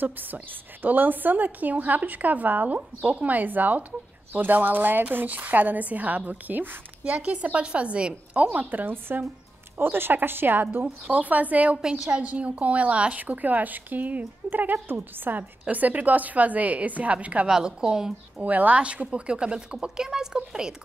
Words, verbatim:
opções. Estou lançando aqui um rabo de cavalo um pouco mais alto. Vou dar uma leve umidificada nesse rabo aqui. E aqui você pode fazer ou uma trança, ou deixar cacheado, ou fazer o penteadinho com elástico, que eu acho que entrega tudo, sabe? Eu sempre gosto de fazer esse rabo de cavalo com o elástico, porque o cabelo fica um pouquinho mais comprido.